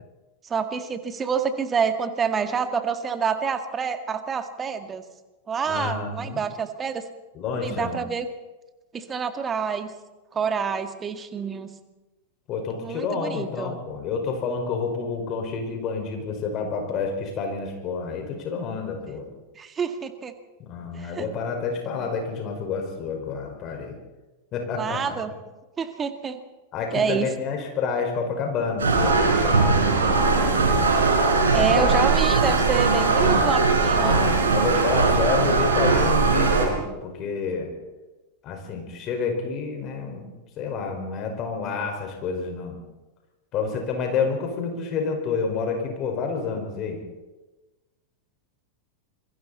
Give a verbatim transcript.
São piscina. E se você quiser, quando você é mais rápido, dá para você andar até as, pré... até as pedras. Lá, ah, lá embaixo, as pedras. Longe, e dá para ver piscinas naturais, corais, peixinhos. Pô, então tu tirou onda, então, pô. Eu tô falando que eu vou pro vulcão cheio de bandido, você vai pra praias cristalinas, pô. Aí tu tirou onda, pô. Ah, eu vou parar até de falar daqui de Nova Iguaçu agora, parei. Nada. Aqui é também isso. Tem as praias, Copacabana. É, eu já vi, deve ser bem bonito lá também, ó. Eu vou te falar, só é bonito aí no vídeo, porque, assim, tu chega aqui, né, sei lá, não é tão lá essas coisas, não. Pra você ter uma ideia, eu nunca fui no Cristo Redentor, eu moro aqui por vários anos, e aí?